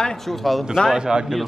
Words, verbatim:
Nej. syvogtredive. Det tror jeg også, jeg har kildet.